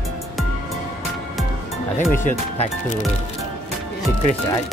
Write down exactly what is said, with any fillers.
I think we should pack to Tigris, right?